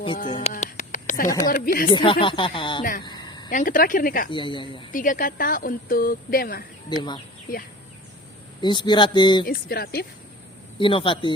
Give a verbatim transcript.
Wah, itu. Sangat luar biasa. Nah, yang terakhir nih Kak. Iya, iya, iya. Tiga kata untuk Dema. Dema. Iya. Inspiratif. Inspiratif. Inovatif.